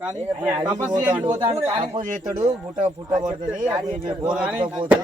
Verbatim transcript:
తపస్సు చేస్తాడు పుట్ట పుట్ట పడుతుంది